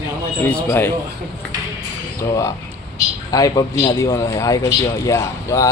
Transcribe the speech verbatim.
ક્રિશભાઈ જો આ હાય પબજીના દીવાના હાય કરજો યા જો